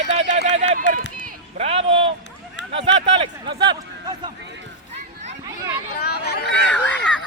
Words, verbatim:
Дай, дай, дай, дай. Браво. Назад, Алекс, назад.